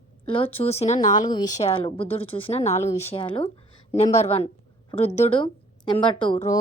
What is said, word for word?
లో చూసిన నాలుగు విషయాలు బుద్ధుడు చూసిన నాలుగు విషయాలు. నెంబర్ వన్ వృద్ధుడు, నెంబర్ టూ రో